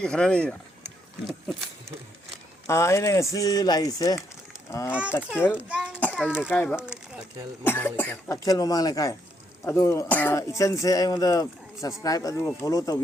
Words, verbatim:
खरा नहीं ah ini ngasih laise takel kali lekai ba takel mamang lekai takel mamang lekai ado ichen se ai ngoda subscribe ado follow to